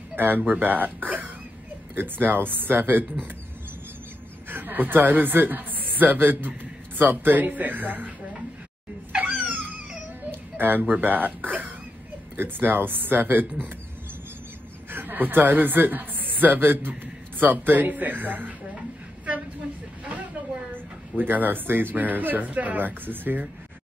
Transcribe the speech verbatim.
And we're back. It's now seven. What time is it? Seven something. And we're back. It's now seven. What time is it? Seven something. seven twenty-six. I don't know where. We got our stage manager, Alexis, here.